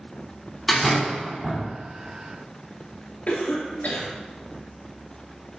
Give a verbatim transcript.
(no speech)